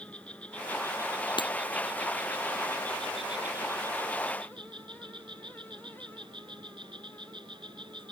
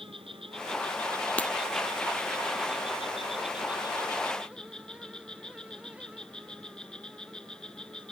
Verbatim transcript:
(no speech)